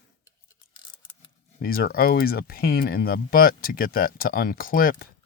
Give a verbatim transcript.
These are always a pain in the butt to get that to unclip.